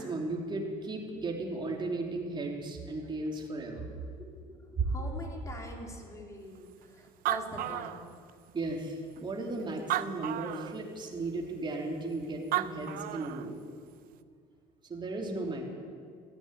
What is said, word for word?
You can keep getting alternating heads and tails forever. How many times we will toss the coin? Yes. What is the maximum number of flips needed to guarantee you get two heads in a row? So there is no max.